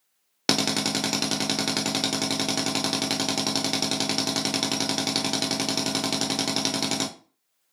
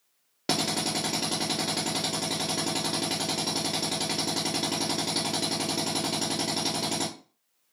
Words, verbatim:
(no speech)